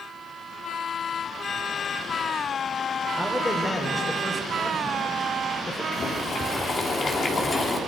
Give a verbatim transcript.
How would they manage the first part?